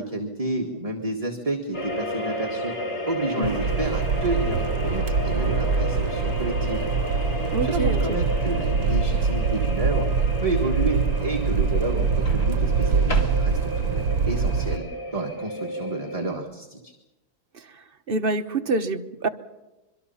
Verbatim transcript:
qualité ou même des aspects qui étaient passés inaperçus, obligeant les experts à tenir compte et de la perception collective. Ok, Cela montre quand ok. même que la légitimité d'une œuvre peut évoluer et que le dialogue entre public et spécialistes reste tout de même essentiel dans la construction de la valeur artistique. Eh ben écoute, j'ai